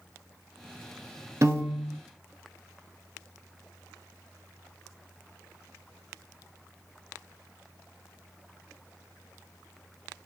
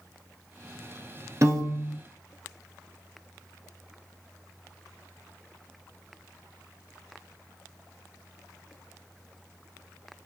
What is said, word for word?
(no speech)